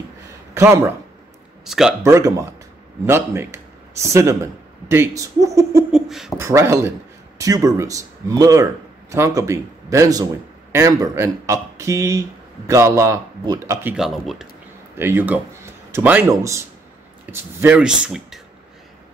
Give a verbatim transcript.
Camera. It's got bergamot, nutmeg, cinnamon, dates, pralin, tuberose, myrrh, tonka bean, benzoin, amber, and akigala wood. Akigala wood. There you go. To my nose, it's very sweet.